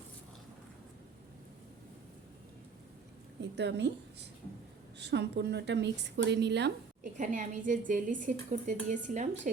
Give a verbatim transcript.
এই তো আমি সম্পূর্ণটা মিক্স করে নিলাম। এখানে আমি যে জেলি সেট করতে দিয়েছিলাম